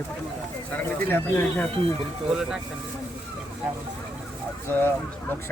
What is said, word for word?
आज लोकशाही